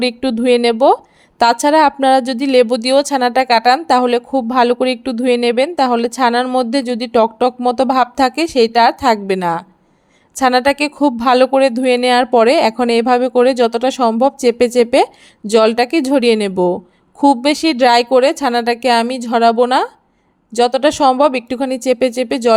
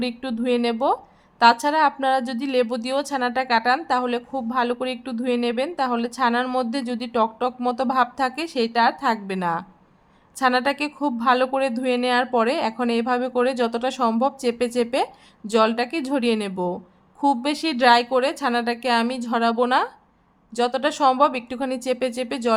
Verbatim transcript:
একটু ধুয়ে নেব। তাছাড়া আপনারা যদি লেবু দিয়েও ছানাটা কাটান তাহলে খুব ভালো করে একটু ধুয়ে নেবেন, তাহলে ছানার মধ্যে যদি টকটক মতো ভাব থাকে সেটা আর থাকবে না। ছানাটাকে খুব ভালো করে ধুয়ে নেওয়ার পরে এখন এইভাবে করে যতটা সম্ভব চেপে চেপে জলটাকে ঝরিয়ে নেব। খুব বেশি ড্রাই করে ছানাটাকে আমি ঝরাবো না, যতটা সম্ভব একটুখানি চেপে চেপে জল